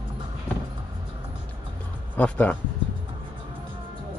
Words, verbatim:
Αυτά.